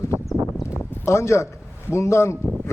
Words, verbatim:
Ancak bundan